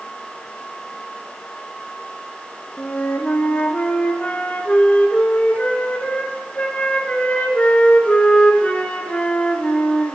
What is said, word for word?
(no speech)